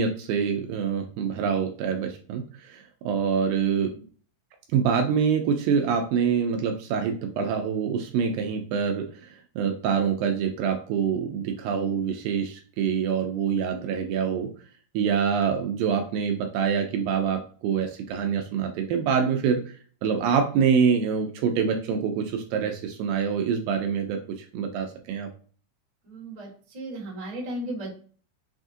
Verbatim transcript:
से अ, भरा होता है बचपन और बाद में कुछ आपने मतलब साहित्य पढ़ा हो उसमें कहीं पर अ, तारों का जिक्र आपको दिखा हो विशेष के और वो याद रह गया हो या जो आपने बताया कि बाबा आपको ऐसी कहानियां सुनाते थे बाद में फिर मतलब आपने अ, छोटे बच्चों को कुछ उस तरह से सुनाया हो इस बारे में अगर कुछ बता सकें आप। उम, बच्चे हमारे टाइम के बच